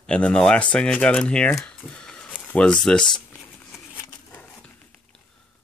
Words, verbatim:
And then the last thing I got in here was this